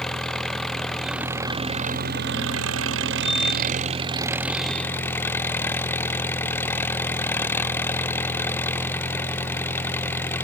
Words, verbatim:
(no speech)